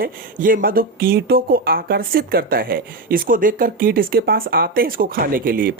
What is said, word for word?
ये मधु कीटों को आकर्षित करता है। इसको देखकर कीट इसके पास आते हैं इसको खाने के लिए।